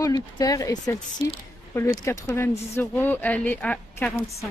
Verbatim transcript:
Luther et celle-ci, au lieu de quatre-vingt-dix euros, elle est à quarante-cinq.